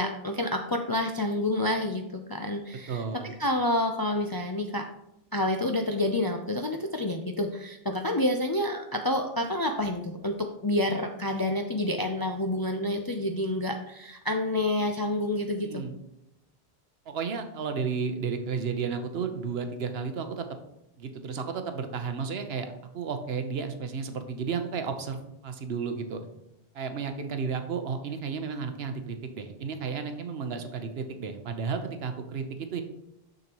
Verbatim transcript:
mungkin awkward lah, canggung lah gitu kan. Tapi Betul. kalau kalau misalnya nih Kak, hal itu udah terjadi, nah waktu itu kan itu terjadi tuh. Nah Kakak biasanya atau Kakak ngapain tuh untuk biar keadaannya tuh jadi enak, hubungannya itu jadi nggak aneh, canggung gitu-gitu? Mhm. Pokoknya kalau dari dari kejadian aku tuh dua, tiga kali tuh aku tetep gitu, terus aku tetep bertahan. Maksudnya kayak aku oke, dia ekspresinya seperti jadi aku kayak observasi dulu gitu. Kayak meyakinkan diri aku, "Oh ini kayaknya memang anaknya anti kritik deh, ini kayaknya anaknya memang nggak suka dikritik deh." Padahal ketika aku kritik itu